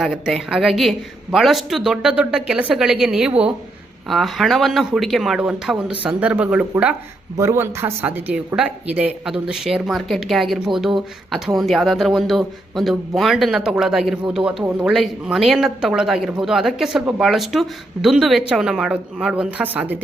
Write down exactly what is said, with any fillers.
ಆಗುತ್ತೆ. ಹಾಗಾಗಿ ಭಾಳಷ್ಟು ದೊಡ್ಡ ದೊಡ್ಡ ಕೆಲಸಗಳಿಗೆ ನೀವು ಹಣವನ್ನು ಹೂಡಿಕೆ ಮಾಡುವಂಥ ಒಂದು ಸಂದರ್ಭಗಳು ಕೂಡ ಬರುವಂತಹ ಸಾಧ್ಯತೆಯು ಕೂಡ ಇದೆ. ಅದೊಂದು ಶೇರ್ ಮಾರ್ಕೆಟ್ಗೆ ಆಗಿರ್ಬೋದು, ಅಥವಾ ಒಂದು ಯಾವುದಾದ್ರೂ ಒಂದು ಒಂದು ಬಾಂಡನ್ನು ತಗೊಳ್ಳೋದಾಗಿರ್ಬೋದು, ಅಥವಾ ಒಂದು ಒಳ್ಳೆ ಮನೆಯನ್ನು ತಗೊಳ್ಳೋದಾಗಿರ್ಬೋದು, ಅದಕ್ಕೆ ಸ್ವಲ್ಪ ಭಾಳಷ್ಟು ದುಂದು ವೆಚ್ಚವನ್ನು ಮಾಡೋ ಮಾಡುವಂಥ ಸಾಧ್ಯತೆ